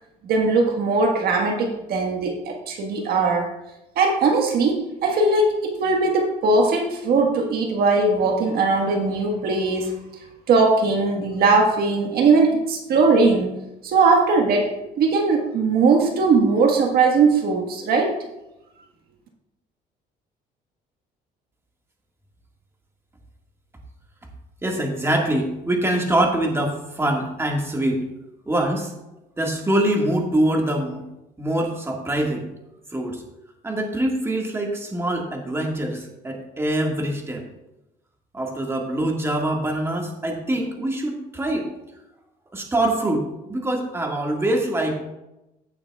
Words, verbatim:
them look more dramatic than they actually are. And honestly, I feel like it will be the perfect fruit to eat while walking around a new place, talking, laughing, and even exploring. So after that, we can move to more surprising fruits, right? Yes, exactly. We can start with the fun and sweet ones, then slowly move toward the more surprising fruits. And the trip feels like small adventures at every step. After the blue Java bananas, I think we should try star fruit because I've always liked